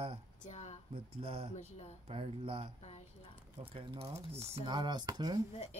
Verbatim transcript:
ja, mudla, pärla. Okay, now it's Nara's turn.